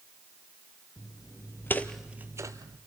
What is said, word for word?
(no speech)